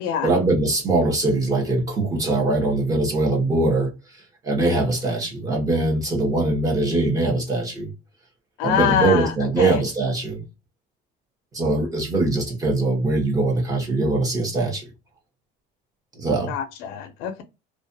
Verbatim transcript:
But Yeah. I've been to smaller cities like in Cucuta, right on the Venezuelan border, and they have a statue. I've been to the one in Medellin, they have a statue. I've been to Ah, Bogota, they have a okay. statue. So it's really just depends on where you go in the country, you're gonna see a statue. So Gotcha. Okay.